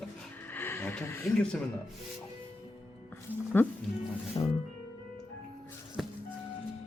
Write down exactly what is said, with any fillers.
macam Inggris sebenarnya. Hmm? Hmm.